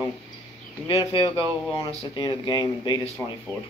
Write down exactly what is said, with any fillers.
We made a field goal on us at the end of the game and beat us twenty-four.